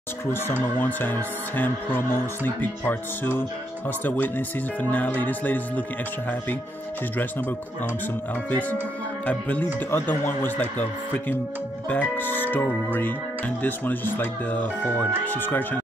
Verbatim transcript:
Crew Summer one times ten promo sneak peek part two. Hustle Witness season finale. This lady's looking extra happy. She's dressed up with um, some outfits. I believe the other one was like a freaking backstory, and this one is just like the forward. Subscribe channel.